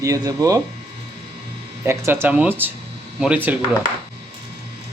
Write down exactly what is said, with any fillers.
দিয়ে দেব এক চা চামচ মরিচের গুঁড়া।